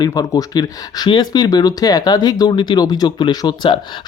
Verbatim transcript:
নির্ভর গোষ্ঠীর সিএসপির বিরুদ্ধে একাধিক দুর্নীতির অভিযোগ তুলে সোচ্চার।